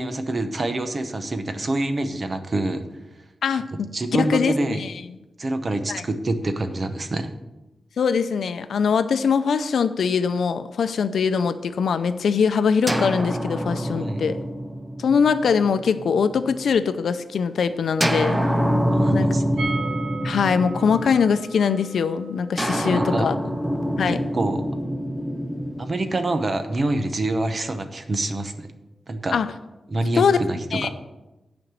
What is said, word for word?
作で大量生産してみたいな、そういうイメージじゃなく、なんかあ、自分の手逆ですでね。ゼロからいちはい。作ってって感じなんですね。そうですね。あの、私もファッションといえども、ファッションといえどもっていうか、まあ、めっちゃひ幅広くあるんですけど、ファッションはい。って。その中でも結構オートクチュールとかが好きなタイプなので、そうなんなんか、ですね。はい、もう細かいのが好きなんですよ。なんか刺繍なんか、とか。は結い。構、アメリカの方が日本より需要ありそうな気がしますね。なんか、あ、マニアックそうですな人が。ね。